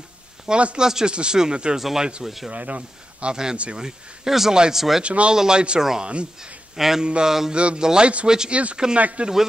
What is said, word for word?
Well, let's, let's just assume that there's a light switch here. I don't offhand see one. Here's the light switch, and all the lights are on. And uh, the, the light switch is connected with